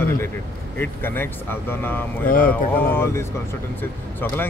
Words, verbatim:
related. It connects Aldona, Mohira, all these constituencies. So